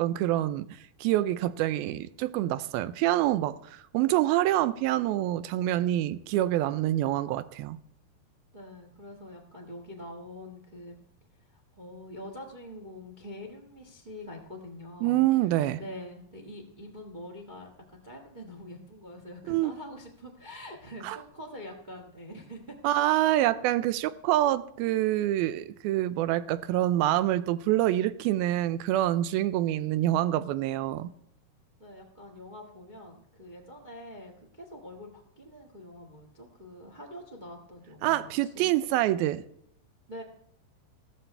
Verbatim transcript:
그런 기억이 갑자기 조금 났어요. 피아노 막 엄청 화려한 피아노 장면이 기억에 남는 영화인 것 같아요. 네, 그래서 약간 여기 나온 그 어, 여자 주인공 계륜미 씨가 있거든요. 음, 네. 네, 근데 이 이분 머리가 약간 짧은데 너무 예쁜 거여서 약간 음, 따라하고 싶은 쇼컷을 약간 네. 아, 약간 그 쇼컷 그, 그 뭐랄까 그런 마음을 또 불러일으키는 그런 주인공이 있는 영화인가 보네요. 네, 약간 영화 보면 그 예전에 그 계속 얼굴 바뀌는 그 영화 뭐였죠? 그 한효주 나왔던 아, 영화 뷰티 혹시 인사이드. 네,